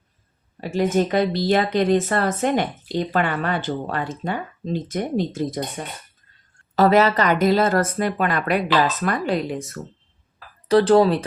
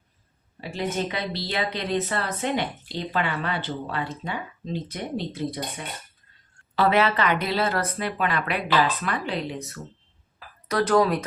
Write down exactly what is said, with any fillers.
એટલે જે કાંઈ બિયા કે રેસા હશે ને એ પણ આમાં જો આ રીતના નીચે નીતરી જશે. હવે આ કાઢેલા રસને પણ આપણે ગ્લાસમાં લઈ લઈશું. તો જો મિત્રો